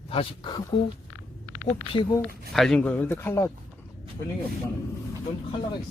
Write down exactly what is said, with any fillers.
다시 크고 꽃 피고 달린 거예요. 근데 칼라 변형이 없잖아요. 뭔 칼라가 있어.